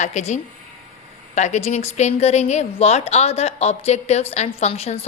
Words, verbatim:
Packaging packaging explain करेंगे. What are the objectives and functions